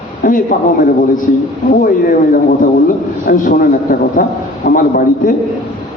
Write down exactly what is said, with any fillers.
আমি পাকা মেরে বলেছি, ও এইরকম এরকম কথা বললো। আমি শোনেন একটা কথা, আমার বাড়িতে